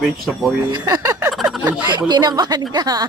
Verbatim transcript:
Vegetable. Vegetable. Kinabahan ka.